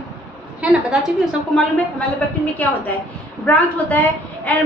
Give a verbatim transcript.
है ना, बता चुकी हूँ, सबको मालूम है। एमेलोपेक्टिन में क्या होता है, ब्रांच होता है,